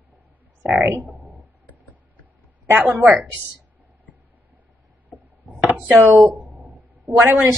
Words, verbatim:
Sorry. That one works. So what I want to